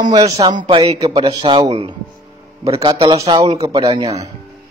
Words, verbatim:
Samuel sampai kepada Saul. Berkatalah Saul kepadanya,